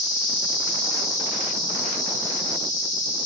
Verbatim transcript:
(no speech)